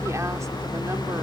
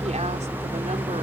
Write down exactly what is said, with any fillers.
He asked the number